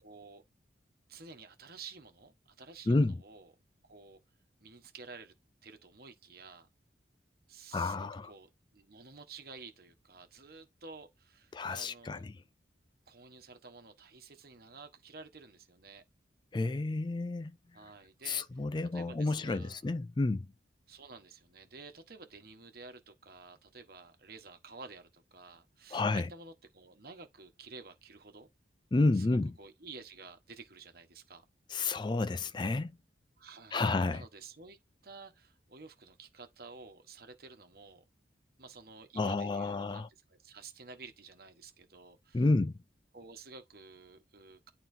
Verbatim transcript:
こう、常に新しいもの新しいものうん。を、こう、身につけられるてると思いきや、すごくああ。こう、物持ちがいいというか、ずっと、あ確かの、に。購入されたものを大切に長く着られてるんですよね。へえ。はい。で、それは例えばです面白いですね。うん。そうなんですよね。で、例えばデニムであるとか、例えばレザー、革であるとか、あはい。あいったものってこう、長く着れば着るほど、うんうん。すごくこう、いい味が出てくるじゃないですか。そうですね。はい。はい。なので、そういったお洋服の着方をされてるのも、ま、その、今で言う、なんああ。ていうんすかね、サスティナビリティじゃないですけど、うん。こう、すごく、うか